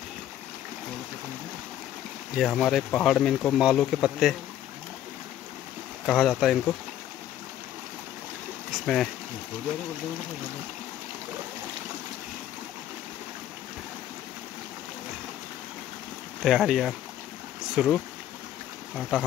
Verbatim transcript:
ये हमारे पहाड़ में इनको मालू के पत्ते कहा जाता है इनको। इसमें तैयारियां शुरू। आटा